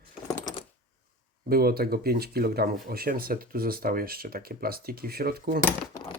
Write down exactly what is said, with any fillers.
Było tego pięć kilogramów osiemset. Tu zostały jeszcze takie plastiki w środku.